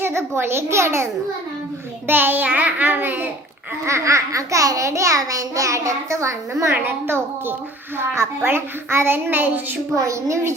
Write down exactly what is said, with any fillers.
പോലെ കിടന്നു. ബെയർ അവൻ കരടി അവന്റെ അടുത്ത് വന്ന് മണത്തോക്കി. അപ്പോൾ അവൻ മരിച്ചു പോയി.